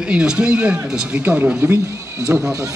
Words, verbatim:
één en twee, dat is Ricardo Lewin. En zo gaat het.